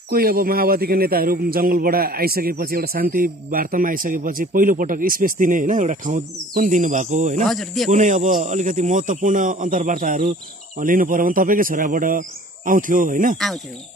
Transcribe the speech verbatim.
कोही अब माओवादीका नेताहरू जंगलबाट आइसकेपछि एउटा शान्ति वार्तामा आइसकेपछि पहिलो पटक स्पेस दिने हैन एउटा ठाउँ पनि दिनु भएको हैन कुनै अब अलिकति महत्त्वपूर्ण अन्तर्वार्ताहरू लिनु पर्यो भने तपाईकै छोराबाट आउँथ्यो हैन आउँथ्यो